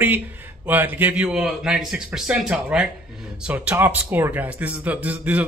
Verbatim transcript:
Well, to give you a ninety-six percentile, right? Mm-hmm. So top score, guys. This is the this, this is